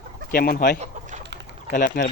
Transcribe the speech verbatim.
কেমন হয় তাহলে আপনারা